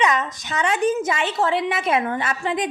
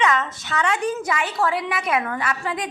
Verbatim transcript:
সারাদিন যাই করেন না কেন আপনাদের